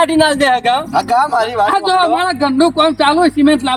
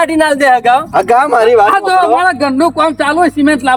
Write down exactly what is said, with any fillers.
મારી વાત મારા ઘરનું કામ ચાલુ સિમેન્ટ